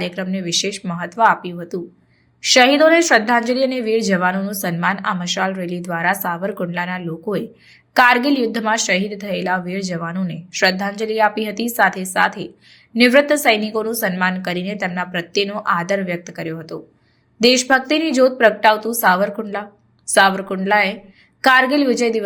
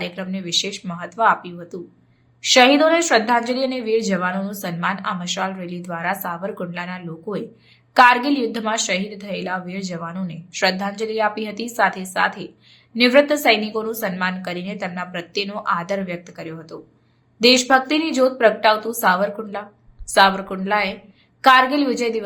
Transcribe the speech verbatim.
કાર્યક્રમને વિશેષ મહત્વ આપ્યું હતું. શહીદોને શ્રદ્ધાંજલિ અને વીર જવાનોનું સન્માન આ મશાલ રેલી દ્વારા સાવરકુંડલાના લોકોએ કારગિલ યુદ્ધમાં શહીદ થયેલા વીર જવાનોને શ્રદ્ધાંજલિ આપી હતી. સાથે સાથે નિવૃત્ત સૈનિકોનું સન્માન કરીને તેમના પ્રત્યેનો આદર વ્યક્ત કર્યો હતો. દેશભક્તિની જ્યોત પ્રગટાવતું સાવરકુંડલા સાવરકુંડલાએ કારગિલ વિજય દિવસ